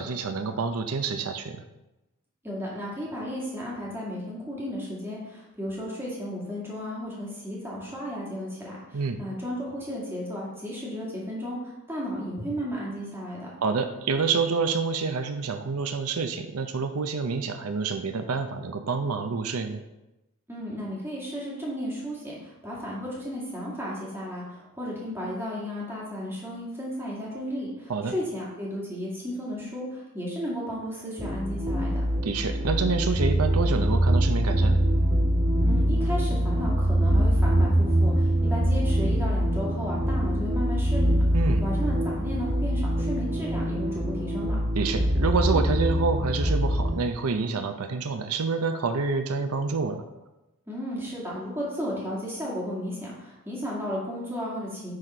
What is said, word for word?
技巧能够帮助坚持下去呢？有的，那可以把练习呢安排在每天固定的时间，比如说睡前五分钟啊，或者和洗澡、刷牙结合起来。嗯，那专注呼吸的节奏啊，即使只有几分钟，大脑也会慢慢安静下来的。好的。有的时候做了深呼吸，还是会想工作上的事情。那除了呼吸和冥想，还有没有什么别的办法能够帮忙入睡呢？嗯，那你可以试试正念书写，把反复出现的想法写下来，或者听白噪音啊、大自然的声音，分散一下注意力。好的，睡前啊，可以读几页轻松的书，也是能够帮助思绪安静下来的。的确。那正念书写一般多久能够看到睡眠改善？嗯，一开始烦恼可能还会反反复复，一般坚持一到两周后啊，大脑就会慢慢适应了，晚嗯，上的杂念呢会变少，睡眠质量也会逐步提升的。的确。如果自我调节后还是睡不好，那会影响到白天状态，是不是该考虑专业帮助了？嗯，是的，如果自我调节效果不明显，影响到了工作啊或者情